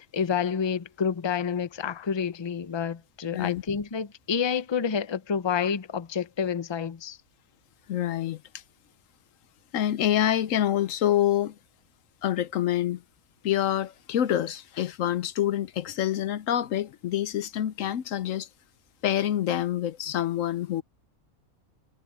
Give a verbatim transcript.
evaluate group dynamics accurately, but uh, I Right. think like A I could he- uh, provide objective insights. Right. And A I can also uh, recommend peer tutors. If one student excels in a topic, the system can suggest pairing them with someone who